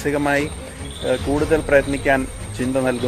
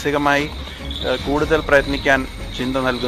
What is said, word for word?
മാനസികമായി കൂടുതൽ പ്രയത്നിക്കാൻ ചിന്ത നൽകുന്നു.